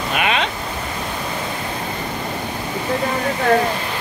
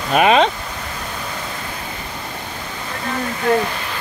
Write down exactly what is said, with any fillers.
Hah?